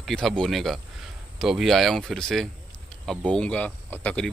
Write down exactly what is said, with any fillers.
की था बोने का, तो अभी आया हूँ फिर से, अब बोऊंगा और तकरीबन